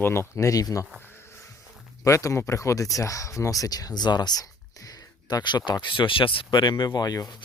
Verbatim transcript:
воно нерівно. Тому приходиться вносити зараз. Так що так, все, зараз перемиваю